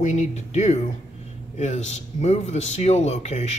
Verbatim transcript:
we need to do is move the seal location